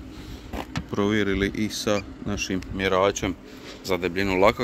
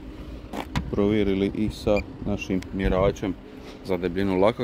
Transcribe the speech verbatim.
provjerili i sa našim mjeračem za debljinu laka